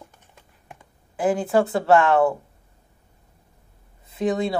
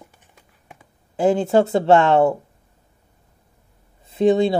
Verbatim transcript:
and it talks about feeling